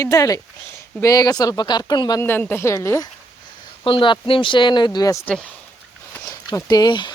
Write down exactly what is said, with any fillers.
ಇದ್ದಾಳೆ, ಬೇಗ ಸ್ವಲ್ಪ ಕರ್ಕೊಂಡು ಬಂದೆ ಅಂತ ಹೇಳಿ ಒಂದು ಹತ್ತು ನಿಮಿಷ ಏನೋ ಇದ್ವಿ ಅಷ್ಟೇ. ಮತ್ತು